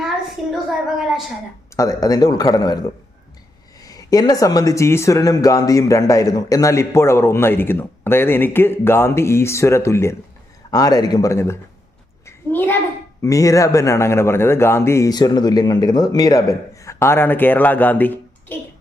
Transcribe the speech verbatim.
ഹിന്ദു സർവകലാശാല. അതെ, അതിൻ്റെ ഉദ്ഘാടനമായിരുന്നു. എന്നെ സംബന്ധിച്ച് ഈശ്വരനും ഗാന്ധിയും രണ്ടായിരുന്നു, എന്നാൽ ഇപ്പോഴവർ ഒന്നായിരിക്കുന്നു. അതായത് എനിക്ക് ഗാന്ധി ഈശ്വര തുല്യൻ. ആരായിരിക്കും പറഞ്ഞത്? മീരാബെൻ ആണ് അങ്ങനെ പറഞ്ഞത്. ഗാന്ധിയെ ഈശ്വരന് തുല്യം കണ്ടിരുന്നത് മീരാബെൻ. ആരാണ് കേരള ഗാന്ധി?